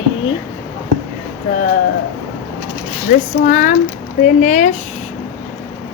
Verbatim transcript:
Okay, the this one finish.